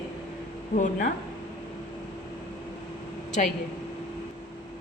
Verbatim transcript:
होना चाहिए।